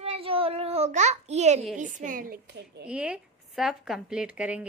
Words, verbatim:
जो होगा ये, ये इसमें लिखेंगे। ये सब कंप्लीट करेंगे।